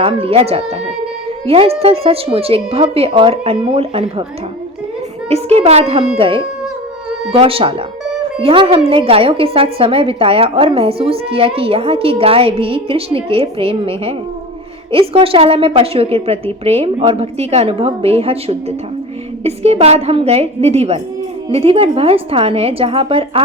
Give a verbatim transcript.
नाम लिया जाता है। यह स्थल सचमुच एक भव्य और अनमोल अनुभव था। इसके बाद हम गए गौशाला। यहाँ हमने गायों के साथ समय बिताया और महसूस किया कि यहाँ की गाय भी कृष्ण के प्रेम में है। इस गौशाला में पशुओं के प्रति प्रेम और भक्ति का अनुभव बेहद शुद्ध था। इसके बाद हम गए निधिवन। निधिवन वह स्थान है जहाँ पर